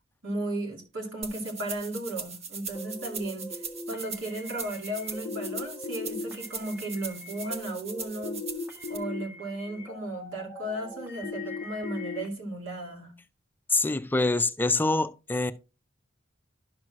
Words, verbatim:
muy, pues como que se paran duro. Entonces también cuando quieren robarle a uno el balón, sí he visto que como que lo empujan a uno o le pueden como dar codazos y hacerlo como de manera disimulada. Sí, pues eso, eh,